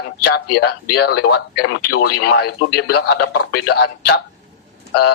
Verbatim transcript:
cat ya, dia lewat M Q lima itu dia bilang ada perbedaan cat uh,